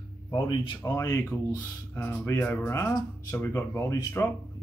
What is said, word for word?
Voltage I equals uh, V over R, so we've got voltage drop.